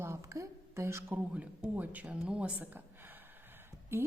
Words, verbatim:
Лапки теж круглі, очі, носика. І